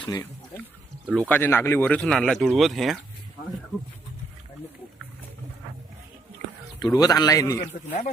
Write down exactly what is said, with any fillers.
नाही लोकांच्या नागली वरतून आणलाय तुडवत. हे तुडवत आणलाय यांनी.